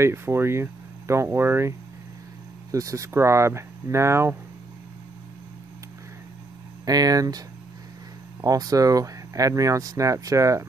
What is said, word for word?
Wait for you. Don't worry. So subscribe now. And also add me on Snapchat.